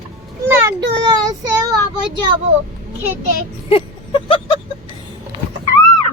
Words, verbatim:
ম্যাকডোনাল্ডসে আবার যাব খেতে।